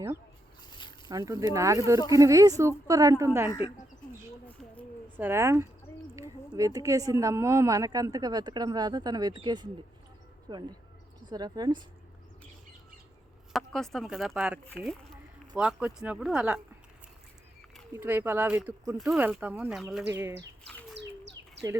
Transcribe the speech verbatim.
అంటుంది నాకు దొరికినవి సూపర్ అంటుంది ఆంటీ. సరే వెతికేసింది అమ్మో, మనకంతగా వెతకడం రాదు, తను వెతికేసింది. చూడండి చూసారా ఫ్రెండ్స్, వాక్ వస్తాం కదా పార్క్కి, వాక్ వచ్చినప్పుడు అలా ఇటువైపు అలా వెతుక్కుంటూ వెళ్తాము. నెమలివి తెలి